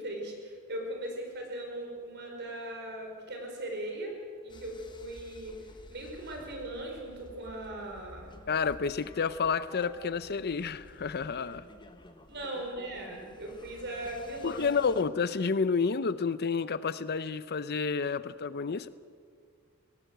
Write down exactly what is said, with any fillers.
Eu comecei fazendo uma da Pequena Sereia, em que eu fui meio que uma vilã junto com a... Cara, eu pensei que tu ia falar que tu era Pequena Sereia. Não, né? Eu fiz a vilã. Por que não? Tá se diminuindo? Tu não tem capacidade de fazer a protagonista?